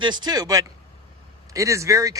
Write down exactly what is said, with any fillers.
this too, but it is very